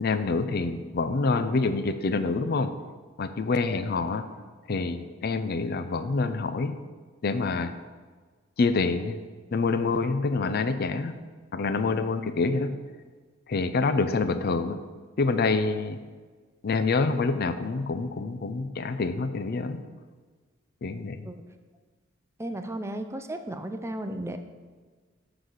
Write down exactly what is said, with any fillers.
nam nữ thì vẫn nên, ví dụ như chị là nữ đúng không, mà chị quen hẹn hò thì em nghĩ là vẫn nên hỏi để mà chia tiền năm mươi năm mươi, tức là anh ai nấy trả, hoặc là năm mươi năm mươi kiểu kiểu vậy đó, thì cái đó được xem là bình thường. Chứ bên đây nam giới không phải lúc nào cũng cũng cũng cũng trả tiền hết cho nữ giới, chuyện này. Ê mà thôi mẹ ơi, có sếp gọi cho tao để